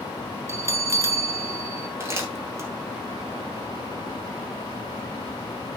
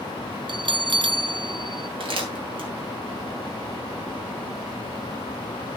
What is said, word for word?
(no speech)